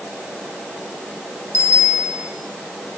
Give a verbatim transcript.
(no speech)